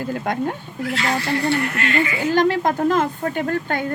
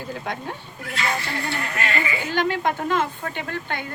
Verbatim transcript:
இதில் பாருங்கள், இதில் பாட்டம் தான் நமக்கு டிசைன்ஸ் எல்லாமே பார்த்தோன்னா அஃபோர்டபுள் ப்ரைஸ்